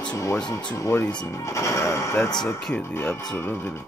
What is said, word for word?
to watching to what is uh, that's okay, absolutely.